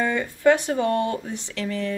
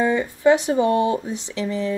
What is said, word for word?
So first of all, this image